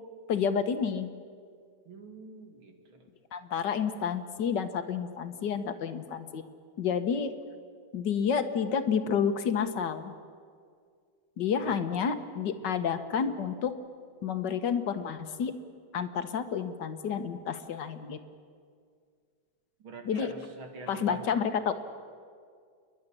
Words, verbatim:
pejabat ini. Mmm, gitu. Di antara instansi dan satu instansi dan satu instansi. Jadi, dia tidak diproduksi massal. Dia hanya diadakan untuk memberikan informasi antar satu instansi dan instansi lain gitu. Berarti Jadi harus hati-hati pas baca banget. mereka tahu